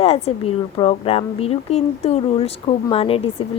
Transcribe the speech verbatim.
আছে বিরুর প্রোগ্রাম। বিরু কিন্তু রুলস খুব মানে, ডিসিপ্লিন